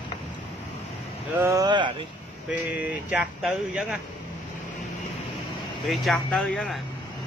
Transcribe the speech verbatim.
Ờ đi về chặt tư vẫn à về chặt tư vẫn à